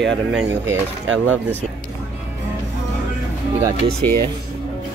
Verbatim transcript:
Yeah, the menu here. I love this. We got this here.